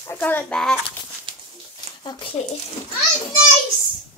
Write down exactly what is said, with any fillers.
I got it back. Okay. I'm nice.